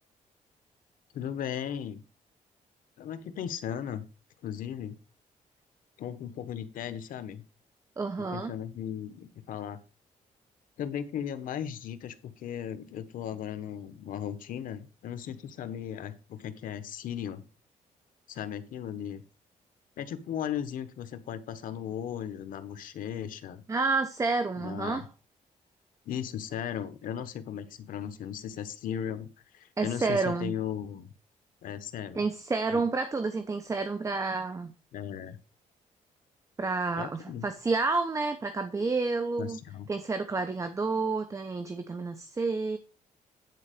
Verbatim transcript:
Tudo bem. Tava aqui pensando, inclusive, tô com um pouco de tédio, sabe? Tô Aham. pensando aqui em falar. Também queria mais dicas, porque eu tô agora num- numa rotina. Eu não sei se tu sabe a- o que é que é Cirium, sabe aquilo de... É tipo um óleozinho que você pode passar no olho, na bochecha, Ah, sérum, na... aham. Isso, sérum. Eu não sei como é que se pronuncia, não sei se é Cirium. É Eu não sei se eu sérum. tenho... É sérum. Tem sérum pra tudo, assim, tem sérum pra É, pra pra tudo. facial, né? Pra cabelo, Facial. tem sérum clareador, tem de vitamina C.